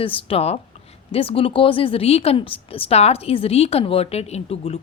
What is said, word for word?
is stopped, this glucose is recon starch is reconverted into glucose.